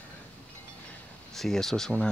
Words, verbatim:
Sí, eso es una